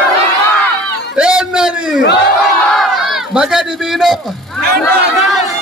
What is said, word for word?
Magadi Bino.